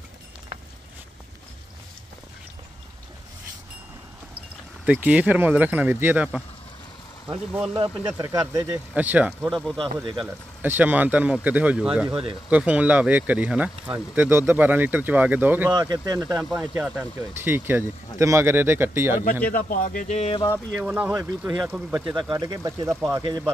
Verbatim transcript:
ਤੇ ਕੀ ਫਿਰ ਮੁੱਲ ਰੱਖਣਾ ਵੀਰ ਜੀ ਇਹਦਾ ਆਪਾਂ? ਹਾਂਜੀ ਮੁੱਲ ਪਝੱਤਰ ਕਰਦੇ ਜੇ। ਅੱਛਾ ਥੋੜਾ ਬਹੁਤਾ ਹੋ ਜਾਏਗਾ ਲੈ। ਅੱਛਾ ਮਾਨਤਾਨ ਮੌਕੇ ਤੇ ਹੋ ਜਾਊਗਾ? ਹਾਂਜੀ ਹੋ ਜਾਏਗਾ। ਕੋਈ ਫੋਨ ਲਾਵੇ ਇੱਕ ਵਾਰੀ ਹਨਾ? ਹਾਂਜੀ। ਤੇ ਦੁੱਧ ਬਾਰਾਂ ਲੀਟਰ ਚਵਾ ਕੇ ਦੋਗੇ? ਚਵਾ ਕੇ ਤਿੰਨ ਟਾਈਮ ਭਾਵੇਂ ਚਾਰ ਟਾਈਮ ਚ ਹੋਏ। ਠੀਕ ਹੈ ਜੀ। ਤੇ ਮਗਰ ਇਹਦੇ ਕੱਟੀ ਆ ਗਈ ਬੱਚੇ ਦਾ ਪਾ ਕੇ ਜੇ ਵਾ ਵੀ ਇਹ ਉਹਨਾਂ ਹੋਏ ਵੀ ਤੁਸੀਂ ਆਖੋ ਵੀ ਬੱਚੇ ਦਾ ਕੱਢ ਕੇ ਬੱਚੇ ਦਾ ਪਾ ਕੇ ਜੇ